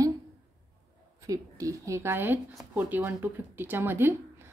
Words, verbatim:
fifty हे काय आहेत forty one two फिफ्टीच्या मधील